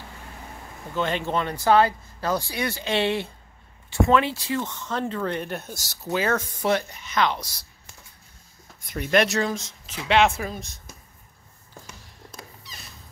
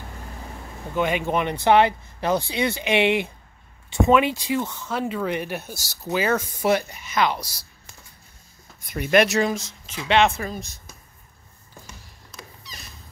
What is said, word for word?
We'll go ahead and go on inside. Now this is a twenty-two hundred square foot house. Three bedrooms, two bathrooms.